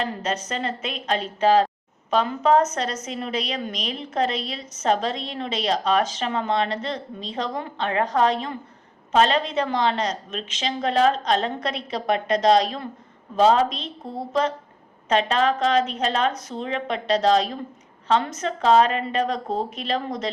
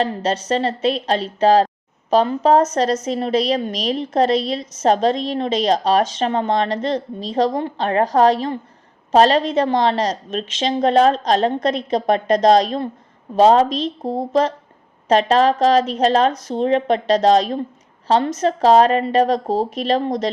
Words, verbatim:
தரிசனத்தை அளித்தார். பம்பா சரசினுடைய மேல் கரையில் சபரியினுடைய ஆசிரமமானது மிகவும் அழகாயும் பலவிதமான விருட்சங்களால் அலங்கரிக்கப்பட்டதாயும் வாபி கூப தடாகாதிகளால் சூழப்பட்டதாயும் ஹம்ச காரண்டவ கோகிலம் முதல்